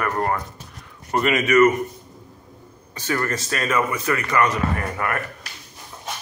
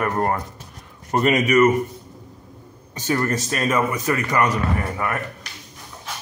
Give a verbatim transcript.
Everyone, we're gonna do, see if we can stand up with thirty pounds in our hand, all right?